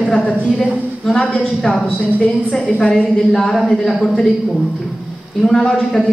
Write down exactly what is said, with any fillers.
trattative non abbia citato sentenze e pareri dell'Aram e della Corte dei Conti, in una logica di